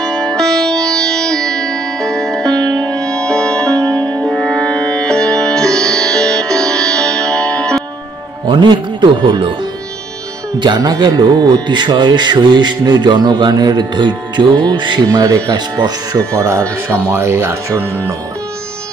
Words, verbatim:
অনেক তো হলো, জানা গেল অতিশয় সহিষ্ণু জনগণের ধৈর্য সীমারেখা স্পর্শ করার সময় আসন্ন।